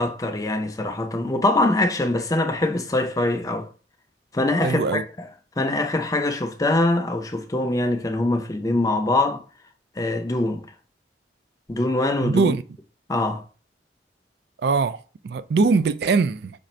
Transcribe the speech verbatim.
اكتر يعني صراحة، وطبعا اكشن، بس انا بحب الساي فاي اوي. فانا حلو اخر قوي. حاجة فانا اخر حاجة شفتها او شفتهم يعني كان هما فيلمين مع بعض. آه، دون دون وان ودون. دون. اه. اه. دوم بالام.